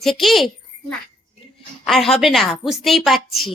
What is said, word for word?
থেকে না আর হবে না, বুঝতেই পারছি।